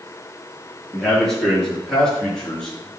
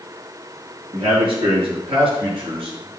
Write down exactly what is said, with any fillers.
and have experience of past futures